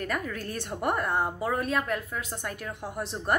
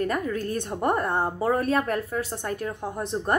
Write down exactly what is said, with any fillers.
দিনা ৰিলিজ হ'ব বৰলিয়া ৱেলফেয়াৰ সোসাইটিৰ সহযোগত